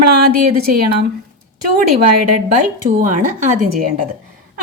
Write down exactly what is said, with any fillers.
നമ്മൾ ആദ്യം ഏത് ചെയ്യണം? ടു ഡിവൈഡഡ് ബൈ ടു ആണ് ആദ്യം ചെയ്യേണ്ടത്.